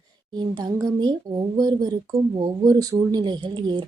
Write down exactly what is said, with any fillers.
என் தங்கமே, ஒவ்வொருவருக்கும் ஒவ்வொரு சூழ்நிலைகள் ஏற்படும்.